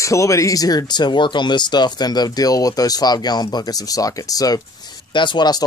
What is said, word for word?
it's a little bit easier to work on this stuff than to deal with those five gallon buckets of sockets. So that's what I started.